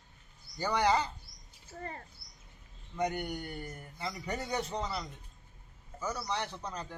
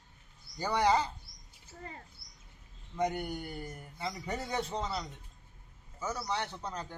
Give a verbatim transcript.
ఏమయ్యా మరి నన్ను పెళ్లి చేసుకోమన్నది ఎవరు మాయ సుప్పనాథ్